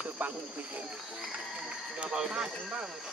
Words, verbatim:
คือบัง